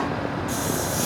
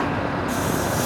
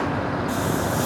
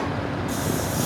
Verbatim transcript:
(no speech)